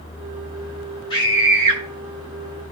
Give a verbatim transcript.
(no speech)